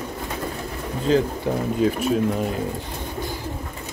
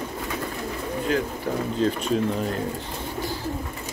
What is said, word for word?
Gdzie ta dziewczyna jest?